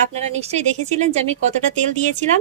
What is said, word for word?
আপনারা নিশ্চয়ই দেখেছিলেন যে আমি কতটা তেল দিয়েছিলাম।